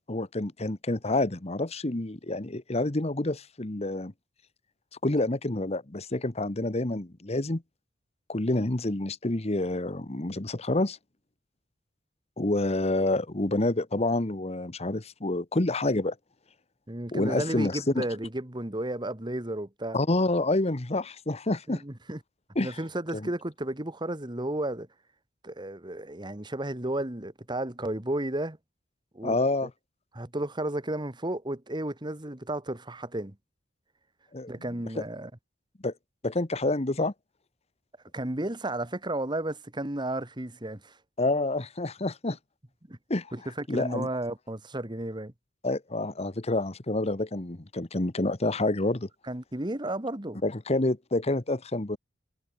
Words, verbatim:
هو كان كان كانت عادة ما أعرفش ال يعني العادة دي موجودة في ال في كل الأماكن والّا لأ، بس هي كانت عندنا دايمًا لازم كلّنا ننزل نشتري مسدسات خرز و وبنادق طبعًا ومش عارف وكل حاجة بقى، إمم، كان غالي ونقسّم بيجيب نفسنا بيجيب بندقية بقى بليزر وبتاع. آه، أيوه صح، صح. إمم، أنا في مسدس كان كده كنت باجيبه خرز اللي هو ت يعني شبه اللي هو ال بتاع الكاوبوي ده، آه. وتحط له خرزة كده من فوق وت إيه، وتنزّل البتاعة وترفعها تاني. آآ ده ده كان كان ده ده كان كحيان ده صح؟ كان بيلسع على فكرة والله، بس كان آه رخيص يعني. آه. كنت فاكر إن لأ أنا هو بخمستاشر جنيه باين. أ على فكرة على فكرة المبلغ ده كان كان كان كان وقتها حاجة برضه. كان كبير آه برضه. ده كانت ده كانت أتخن ب